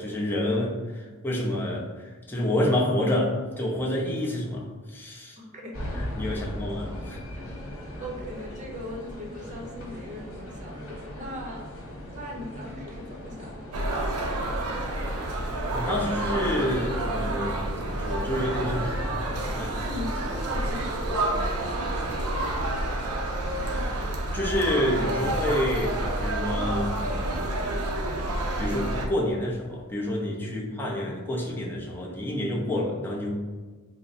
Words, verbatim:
就是人为什么，就是我为什么要活着？就我活着的意义是什么？OK。你有想过吗？OK，这个问题不相信每个人都会想。那那你当时是怎么想的？我当时是，呃，我作为一个就是会什么，比如说过年的时候，比如说你去跨年过新年的时候，你一年就过了，然后你就